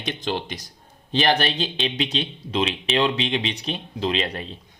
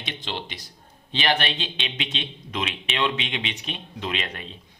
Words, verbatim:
के चौंतीस। ये आ जाएगी ए बी की दूरी, ए और बी के बीच की दूरी आ जाएगी।